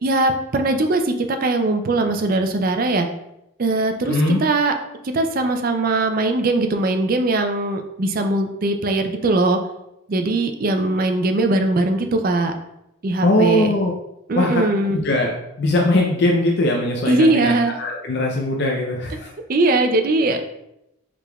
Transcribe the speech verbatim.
Ya pernah juga sih kita kayak ngumpul sama saudara-saudara ya, eee, terus Mhm. kita kita sama-sama main game gitu, main game yang bisa multiplayer gitu loh. Jadi ya main game-nya bareng-bareng gitu Kak, di HP. Oh, wah Kakak Mhm. juga bisa main game gitu ya menyesuaikan dengan, Iya. eee, generasi muda gitu. Iya jadi